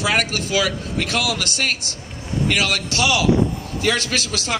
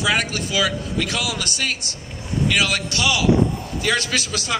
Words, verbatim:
Radically for it. We call them the saints. You know, like Paul, the Archbishop was talking